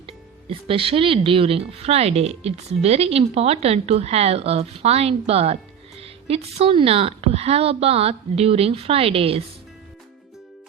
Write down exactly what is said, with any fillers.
especially during Friday. It's very important to have a fine bath. It's sunnah to have a bath during Fridays.